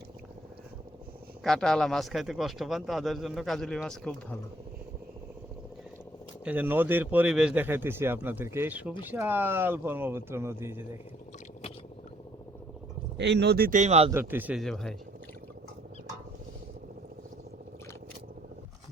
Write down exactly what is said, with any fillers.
কাঁটাওয়ালা মাছ খাইতে কষ্ট পান, তাদের জন্য কাজলি মাছ খুব ভালো। এই যে নদীর পরিবেশ দেখাইতেছি আপনাদেরকে, এই সুবিশাল ব্রহ্মপুত্র নদী যে দেখেন, এই নদীতেই মাছ ধরতেছে যে ভাই।